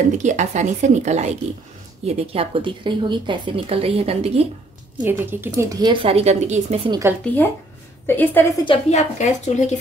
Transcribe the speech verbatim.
गंदगी आसानी से निकल आएगी। ये देखिए आपको दिख रही होगी कैसे निकल रही है गंदगी। ये देखिए कितनी ढेर सारी गंदगी इसमें से निकलती है। तो इस तरह से जब भी आप गैस चूल्हे की